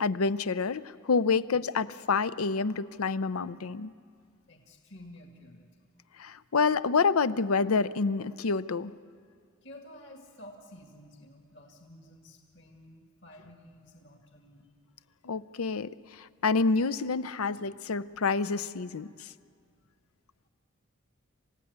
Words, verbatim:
adventurer who wakes up at five a m to climb a mountain. Well, what about the weather in Kyoto? Okay. And in New Zealand has like surprises seasons.